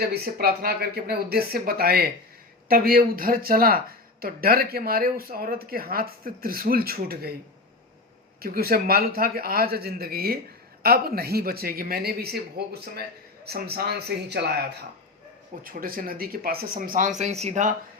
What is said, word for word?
जब इसे प्रार्थना करके अपने उद्देश्य बताए तब ये उधर चला तो डर के मारे उस औरत के हाथ से त्रिशूल छूट गई, क्योंकि उसे मालूम था कि आज जिंदगी अब नहीं बचेगी। मैंने भी इसे भोग उस समय शमशान से ही चलाया था, वो छोटे से नदी के पास से शमशान से ही सीधा